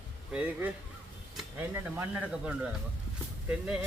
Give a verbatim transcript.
இப்போ இதுக்கு என்னென்ன மண் எடுக்க போகிறது தென்னை